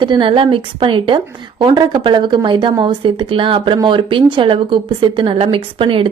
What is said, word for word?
சேர்த்துட்டு நல்லா மிக்ஸ் பண்ணிட்டு ஒன்றரை கப் அளவுக்கு மைதா மாவு சேர்த்துக்கலாம். அப்புறமா ஒரு பிஞ்ச் அளவுக்கு உப்பு சேர்த்து நல்லா மிக்ஸ் பண்ணி எடுத்து